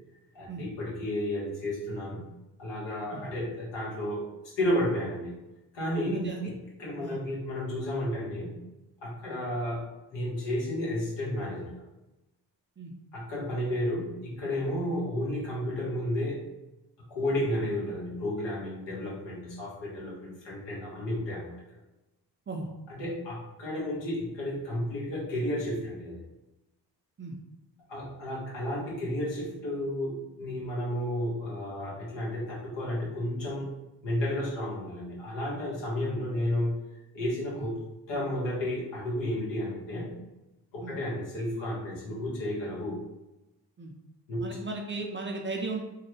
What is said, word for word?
And ఇప్పటికీ అది చేస్తున్నాను. అలాగా హుహు. అంటే ద దాంట్లో స్థిరపడిపోయానండి. కానీ అదే అది. ఇక్కడ ఆ! మనకి మనం చూసామంటే అండి, అక్కడ నేను చేసింది అసిస్టెంట్ మేనేజర్‌గా. హ్మ్. అక్కడ పని వేరు. ఇక్కడేమో ఓన్లీ కంప్యూటర్ ముందే కోడింగ్ అనేది ఉంటదండి. Programming, development, software development, front end అవన్నీ ఉంటాయన్నమాట ఇక్కడ. ఓహో! అంటే అక్కడ నుంచి ఇక్కడికి కంప్లీట్‌గా కెరియర్ షిఫ్ట్ అండి అది. హ్మ్. ఆహ్, అలా అలాంటి కెరియర్ షిఫ్ట్‌ని మనము ఆహ్, ఎట్లా అంటే తట్టుకోవాలంటే కొంచెం మెంటల్‌గా స్ట్రాంగ్ ఉండాలండి. అలాంటి సమయంలో నేను ఏసిన హ్మ్. మొట్టమొదటి అడుగు ఏమిటి అనంటే, హ్మ్. ఒక్కటే అండి సెల్ఫ్ కాన్ఫిడెన్స్. నువ్వు చేయగలవు. హ్మ్. నువ్వు చే మనకి మనకి మనకి ధైర్యం